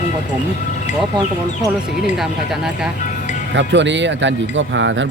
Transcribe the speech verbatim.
ปฐมขอพรกับหลวงพ่อฤาษีลิงดำค่ะอาจารย์นะจ๊ะครับช่วงนี้อาจารย์หญิงก็พาท่าน